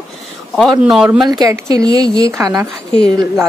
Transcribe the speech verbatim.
और normal cat के लिए ये खाना खिला